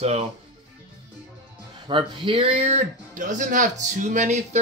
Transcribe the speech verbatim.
So, Rhyperior doesn't have too many